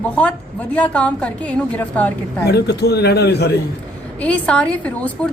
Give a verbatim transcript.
बहुत वधिया काम करके इन्हू गिरफ्तार किया है। मैडम कित्थों दे रहने वाले सारे? ये सारे फिरोजपुर